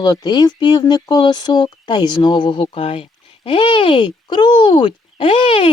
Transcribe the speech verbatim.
Молотив півник колосок та й знову гукає. Ей, круть! Ей!